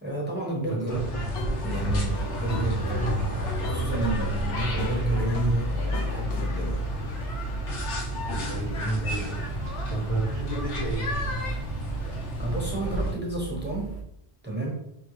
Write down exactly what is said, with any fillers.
آه، طبعا البرجر. يعني البرجر آه، خصوصا البرجر يعني بحبه جدا. طب بتحب بيتزا ايه؟ آه، بص، هو انا جربت بيتزا السلطان. تمام.